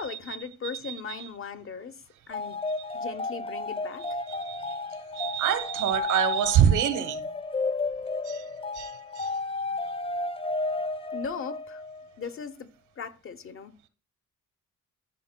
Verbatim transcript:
like one hundred percent mind wanders and gently bring it back. I thought I was failing. Nope. This is the practice, you know.